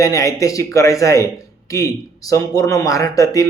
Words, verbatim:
त्याने ऐतिहासिक करायचं आहे की संपूर्ण महाराष्ट्रातील